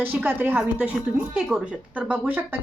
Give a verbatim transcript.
जशी कात्री हवी तशी तुम्ही हे करू शकता. तर बघू शकता